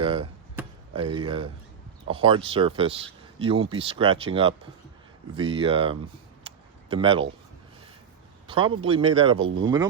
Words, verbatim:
uh, a, uh, a hard surface, you won't be scratching up the, um, the metal. Probably made out of aluminum.